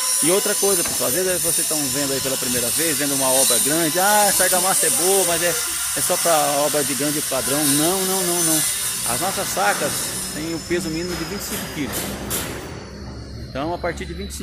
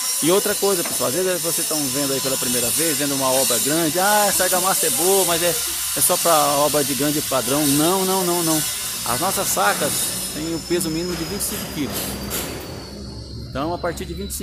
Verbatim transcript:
E outra coisa, pessoal, às vezes vocês estão vendo aí pela primeira vez, vendo uma obra grande, ah, essa argamassa é boa, mas é, é só para obra de grande padrão. Não, não, não, não. As nossas sacas têm o peso mínimo de vinte e cinco quilos. Então, a partir de vinte e cinco